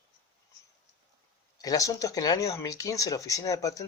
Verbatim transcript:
El asunto es que en el año dos mil quince la Oficina de Patentes